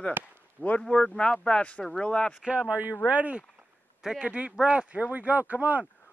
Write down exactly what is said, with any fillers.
The Woodward Mount Bachelor Real Apps Cam. Are you ready? Take yeah. a deep breath. Here we go. Come on.